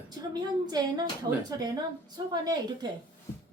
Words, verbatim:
지금 현재는 겨울철에는 네. 소관에 이렇게